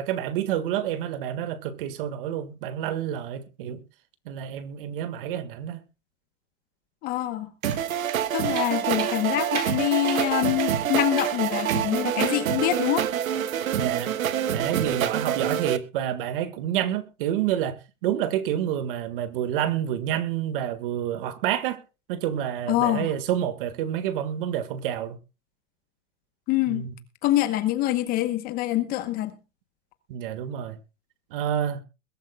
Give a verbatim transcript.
cái bạn bí thư của lớp em á là bạn đó là cực kỳ sôi nổi luôn, bạn lanh lợi kiểu, nên là em em nhớ mãi cái hình ảnh đó. Ờ, tức là kiểu cảm giác đi um, năng động và kiểu như là cái gì cũng biết đúng không? Dạ, bạn ấy vừa giỏi, học giỏi thiệt, và bạn ấy cũng nhanh lắm, kiểu như là đúng là cái kiểu người mà mà vừa lanh vừa nhanh và vừa hoạt bát á. Nói chung là Ờ, bạn ấy là số một về cái mấy cái vấn vấn đề phong trào luôn. ừ. Ừ. Công nhận là những người như thế thì sẽ gây ấn tượng thật. Dạ đúng rồi. Ờ,